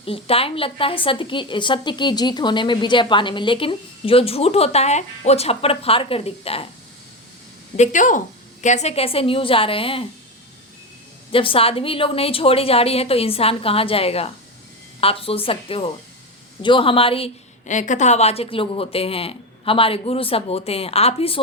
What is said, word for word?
Time लगता है सत्य की सत्य की जीत होने में, विजय पाने में, लेकिन जो झूठ होता है वो छप्पर फाड़ कर दिखता है। देखते हो कैसे कैसे न्यूज़ आ रहे हैं। जब साध्वी लोग नहीं छोड़ी जा रही हैं तो इंसान कहाँ जाएगा, आप सोच सकते हो। जो हमारी कथावाचक लोग होते हैं, हमारे गुरु सब होते हैं, आप ही